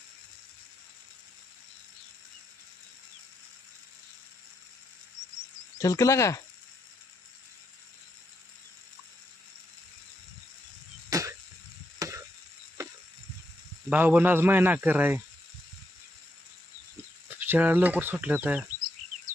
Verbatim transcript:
छलकला का? भाऊ बन आज महिना कर आहे, शाळा लवकर सुटल्यात आहे.